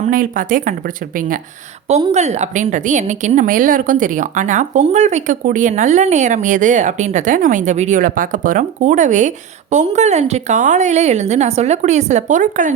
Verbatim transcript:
Thumbnail பார்த்தே கண்டுபிடிச்சிருப்பீங்க. பொங்கல் அப்படின்றது என்றைக்குன்னு நம்ம எல்லாருக்கும் தெரியும். ஆனால் பொங்கல் வைக்கக்கூடிய நல்ல நேரம் எது அப்படின்றத நம்ம இந்த வீடியோவில் பார்க்க போகிறோம். கூடவே பொங்கல் அன்று காலையில் எழுந்து நான் சொல்லக்கூடிய சில பொருட்களை